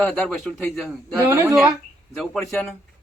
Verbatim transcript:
હજાર વસૂલ થઈ જશે જવું પડશે ને